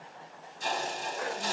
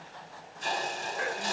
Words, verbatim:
(no speech)